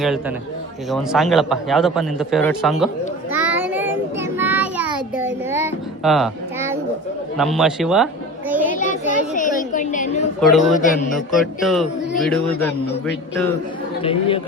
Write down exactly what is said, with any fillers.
ಹೇಳ್ತಾನೆ. ಈಗ ಒಂದು ಸಾಂಗ್ ಹೇಳಪ್ಪ. ಯಾವ್ದಪ್ಪ ನಿಂದು ಫೇವ್ರೇಟ್ ಸಾಂಗು? ಹಾ, ನಮ್ಮ ಶಿವ ಕೊಡುವುದನ್ನು ಕೊಟ್ಟು ಬಿಡುವುದನ್ನು ಬಿಟ್ಟು ಕೈಯ